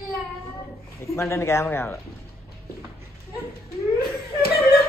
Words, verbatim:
ඉක්මනට කෑම කෑමලා